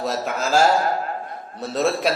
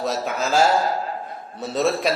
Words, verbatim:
wa ta'ala menurutkan